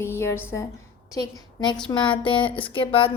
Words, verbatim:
Years है। ठीक, next में आते हैं। इसके बाद